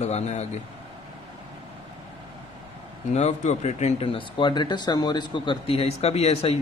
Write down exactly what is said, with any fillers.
लगाना है आगे। Nerve to operator internus, quadratus femoris को करती है, इसका भी ऐसा ही